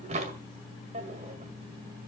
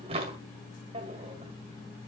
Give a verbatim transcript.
(no speech)